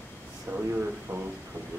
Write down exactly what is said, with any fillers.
Cellular phones covered